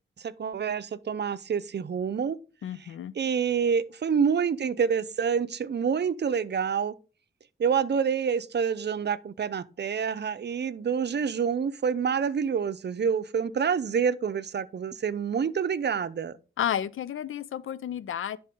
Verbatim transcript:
essa conversa tomasse esse rumo, Uhum. e foi muito interessante, muito legal. Eu adorei a história de andar com o pé na terra e do jejum, foi maravilhoso, viu. Foi um prazer conversar com você, muito obrigada. Ah, eu que agradeço a oportunidade.